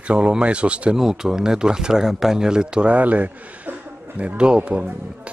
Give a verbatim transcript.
Non l'ho mai sostenuto né durante la campagna elettorale né dopo.